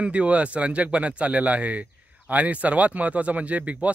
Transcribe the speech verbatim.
दिवस रंजक बनत चाललेला आहे आणि सर्वात महत्त्वाचं म्हणजे बिग बॉस